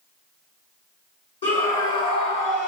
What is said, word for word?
(no speech)